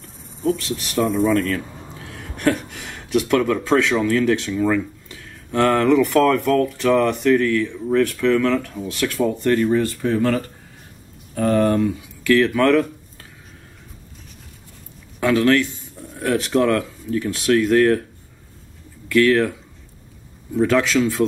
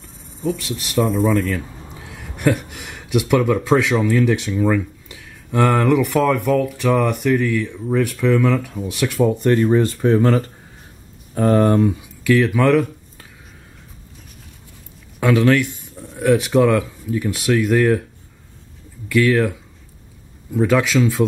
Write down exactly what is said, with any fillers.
Oops, it's starting to run again. Just put a bit of pressure on the indexing ring. Uh, a little five volt uh, thirty revs per minute, or six volt thirty revs per minute um, geared motor. Underneath it's got a, you can see there, gear reduction for